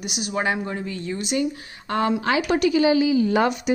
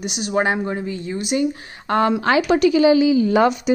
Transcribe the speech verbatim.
this is what I'm going to be using. Um, I particularly love this